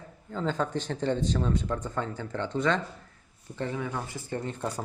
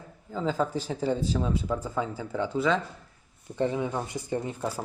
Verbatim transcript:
I one faktycznie tyle wytrzymują przy bardzo fajnej temperaturze. Pokażemy Wam, wszystkie ogniwka są